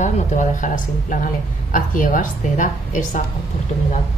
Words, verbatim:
No te va a dejar así en plan, vale, a ciegas, te da esa oportunidad.